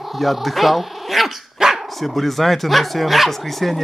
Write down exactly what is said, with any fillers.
Я отдыхал. Все были заняты, но сегодня у нас воскресенье.